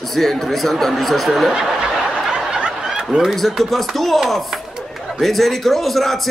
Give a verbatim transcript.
Sehr interessant an dieser Stelle. Und dann habe ich gesagt, du passt du auf, wenn sie eine Großrazzia